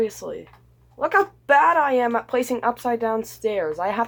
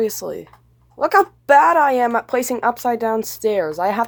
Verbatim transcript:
Seriously. Look how bad I am at placing upside down stairs. I have